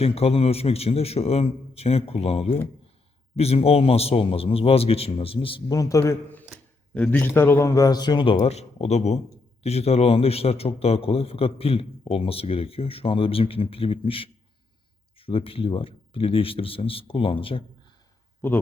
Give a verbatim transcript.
Çenenin kalınlığını ölçmek için de şu ön çenek kullanılıyor. Bizim olmazsa olmazımız, vazgeçilmezimiz. Bunun tabi e, dijital olan versiyonu da var. O da bu. Dijital olan da işler çok daha kolay. Fakat pil olması gerekiyor. Şu anda da bizimkinin pili bitmiş. Şurada pili var. Pili değiştirirseniz kullanılacak. Bu da